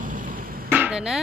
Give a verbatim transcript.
இதனை